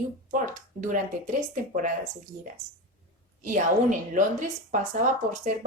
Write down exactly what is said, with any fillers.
Newport durante tres temporadas seguidas, y aún en Londres pasaba por ser